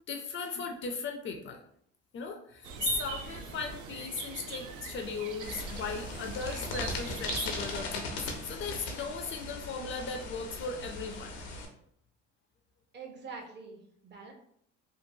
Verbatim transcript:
different for different people. You know, some will find peace in strict schedules, while others prefer flexible routines. So there's no single formula that works for everyone. Exactly. Balance